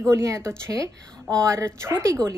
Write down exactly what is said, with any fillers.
गोलियां हैं तो छः और छोटी गोली